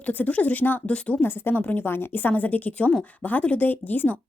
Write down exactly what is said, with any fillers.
Тобто це дуже зручна, доступна система бронювання. І саме завдяки цьому багато людей дійсно